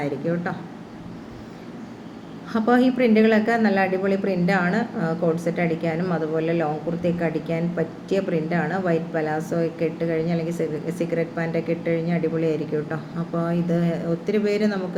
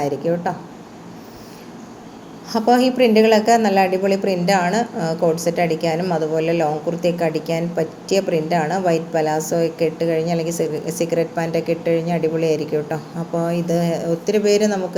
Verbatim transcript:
ആയിരിക്കും കേട്ടോ. അപ്പോൾ ഈ പ്രിൻറ്റുകളൊക്കെ നല്ല അടിപൊളി പ്രിൻ്റാണ്. കോഡ് സെറ്റ് അടിക്കാനും അതുപോലെ ലോങ് കുർത്തിയൊക്കെ അടിക്കാൻ പറ്റിയ പ്രിൻ്റാണ്. വൈറ്റ് പലാസോ ഒക്കെ ഇട്ട് കഴിഞ്ഞാൽ അല്ലെങ്കിൽ സിഗരറ്റ് പാൻറ്റൊക്കെ ഇട്ട് കഴിഞ്ഞാൽ അടിപൊളിയായിരിക്കും കേട്ടോ. അപ്പോൾ ഇത് ഒത്തിരി പേര് നമുക്ക്